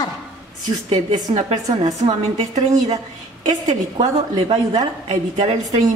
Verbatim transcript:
Si usted es una persona sumamente estreñida, este licuado le va a ayudar a evitar el estreñimiento.